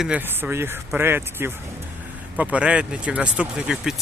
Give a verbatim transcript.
своїх предків, попередників, наступників під